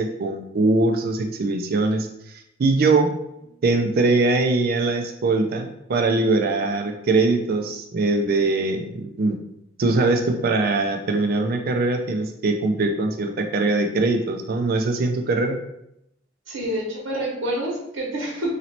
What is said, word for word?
concursos, exhibiciones, y yo entré ahí a la escolta para liberar créditos eh, de... Tú sabes que para terminar una carrera tienes que cumplir con cierta carga de créditos, ¿no? ¿No es así en tu carrera? Sí, de hecho me recuerdas que te